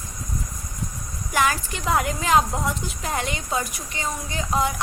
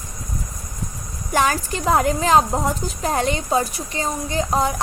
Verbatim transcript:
plants के बारे में आप बहुत कुछ पहले ही पढ़ चुके होंगे और